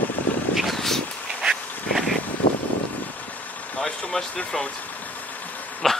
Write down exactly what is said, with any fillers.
Now it's too much to the front.